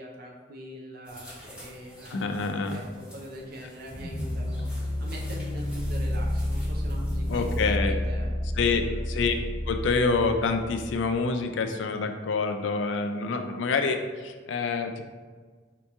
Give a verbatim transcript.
tranquilla, Ah, cose del genere mi aiutano a mettermi nel mood relax. Non so se la musica è così per okay. te. Sì, sì, ascolto io tantissima musica e sono d'accordo. Ehm, non ho magari, ehm, ti